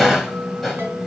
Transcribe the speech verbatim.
(no speech)